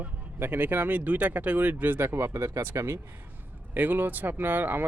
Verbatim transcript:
দেখেন এখানে আমি দুইটা ক্যাটাগরির ড্রেস দেখাবো আপনাদের কাছে। আমি এগুলো হচ্ছে আপনার আমার